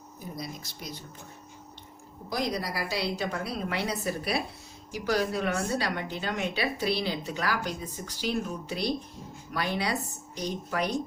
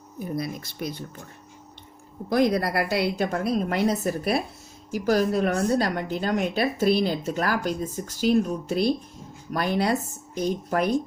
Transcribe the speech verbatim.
இருங்க நெக்ஸ்ட் பேஜில் போடுறேன். இப்போ இது நான் கரெக்டாக எழுதிட்டேன் பாருங்கள், இங்கே மைனஸ் இருக்குது. இப்போ இதில் வந்து நம்ம டினாமினேட்டர் த்ரீன்னு எடுத்துக்கலாம். அப்போ இது sixteen root three minus eight by